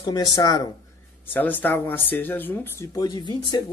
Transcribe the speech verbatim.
começaram, se elas estavam acesas juntos, depois de vinte segundos,